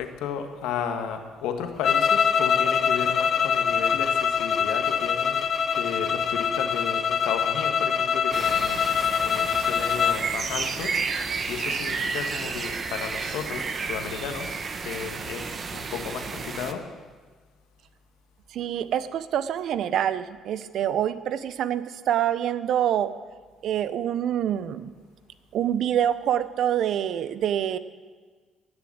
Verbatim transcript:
Respecto a otros países, o tiene que ver más con el nivel de accesibilidad que tienen eh, los turistas de Estados Unidos, por ejemplo, que tienen beneficios más altos, y eso significa que para nosotros, sudamericanos, eh, es un poco más complicado. Sí, es costoso en general. Este, hoy precisamente estaba viendo eh, un, un video corto de... de